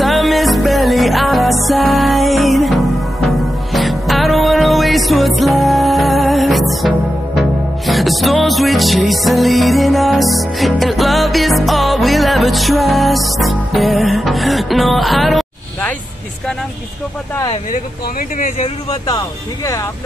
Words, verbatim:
Time is barely on our side. I don't wanna waste what's left. The storms we chase are leading us, and love is all we'll ever trust. Yeah, no, I don't. Guys, इसका नाम किसको पता है? मेरे को comment में जरूर बताओ, ठीक है? आप